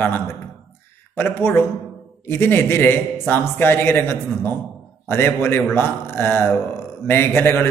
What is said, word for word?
കാണാൻ പറ്റും. പലപ്പോഴും ഇതിനെതിരെ സാംസ്കാരിക രംഗത്തു നിന്നും അതേപോലെയുള്ള മേഖലകളിൽ